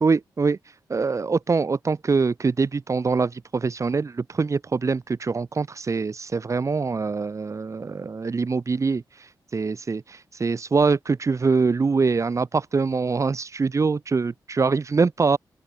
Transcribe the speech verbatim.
Oui, oui. Euh, autant, autant que, que débutant dans la vie professionnelle, le premier problème que tu rencontres, c'est, c'est vraiment euh, l'immobilier. C'est, c'est, c'est soit que tu veux louer un appartement ou un studio, tu, tu arrives même pas.